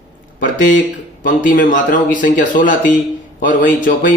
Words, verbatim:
प्रत्येक पंक्ति में मात्राओं की संख्या सोलह थी और वहीं चौपाई